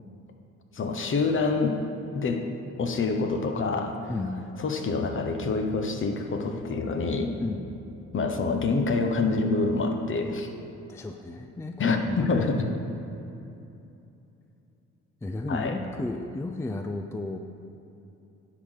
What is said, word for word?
その集団で教えることとか、うん、組織の中で教育をしていくことっていうのに、うん、まあその限界を感じる部分もあって。でしょうね。いや逆によく、はい、よくやろうと